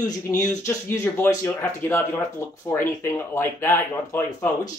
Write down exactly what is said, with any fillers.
You can use, just use your voice. You don't have to get up. You don't have to look for anything like that. You don't have to pull out your phone, which is